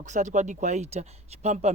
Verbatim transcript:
kusati kwadi kwaita chipampa